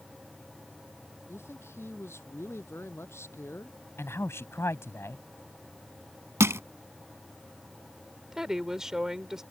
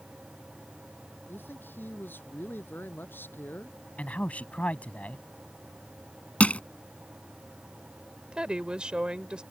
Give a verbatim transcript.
You think he was really very much scared? And how she cried today. Teddy was showing dis